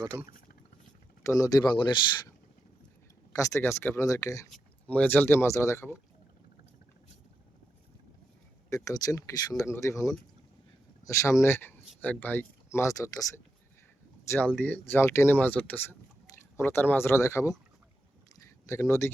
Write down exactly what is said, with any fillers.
প্রথম তো নদী ভাঙনের কাছ থেকে আজকে আপনাদেরকে ময়া জাল দিয়ে মাছ ধরা দেখাবো। দেখতে পাচ্ছেন কি সুন্দর নদী ভাঙন, সামনে এক ভাই মাছ ধরতেছে জাল দিয়ে, জাল টেনে মাছ ধরতেছে। আমরা তার মাছ ধরা দেখাবো। দেখেন নদী